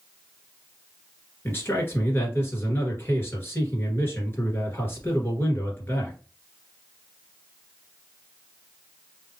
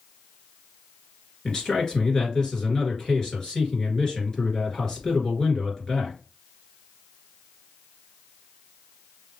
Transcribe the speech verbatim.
It strikes me that this is another case of seeking admission through that hospitable window at the back.